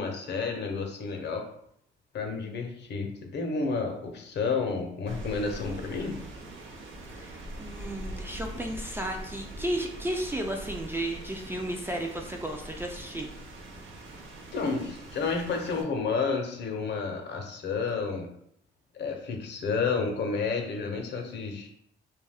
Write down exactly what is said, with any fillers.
uma série, um negocinho legal pra me divertir. Você tem alguma opção, uma recomendação pra mim? Hum, deixa eu pensar aqui. Que, que estilo, assim, de, de filme e série você gosta de assistir? Então, geralmente pode ser um romance, uma ação, é, ficção, comédia, geralmente são esses